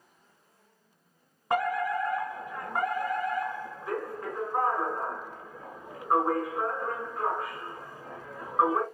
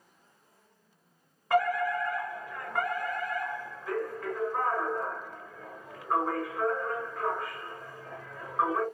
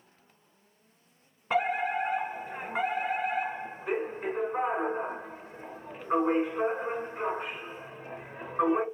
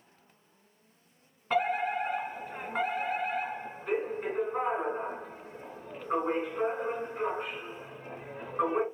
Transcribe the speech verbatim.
This is a fire alarm. Await further instructions. Await